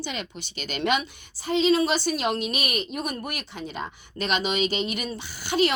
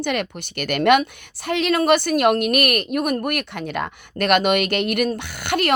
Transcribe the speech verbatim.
절에 보시게 되면 살리는 것은 영이니 육은 무익하니라. 내가 너에게 이른 말이